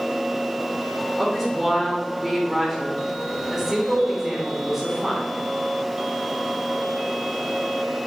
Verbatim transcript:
of this wild, weird writing, a simple example was the fun.